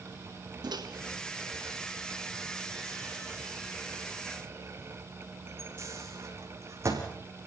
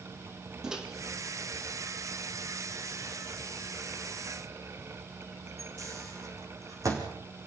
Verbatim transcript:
(no speech)